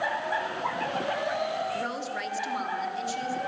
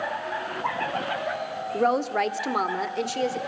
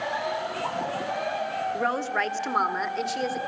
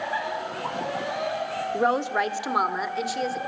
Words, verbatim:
Rose writes to Mama, and she is